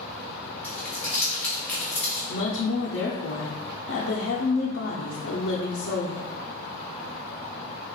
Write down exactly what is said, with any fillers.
Much more, therefore, hath the heavenly bodies a living soul.